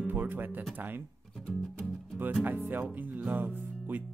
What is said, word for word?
Porto at that time, but I fell in love with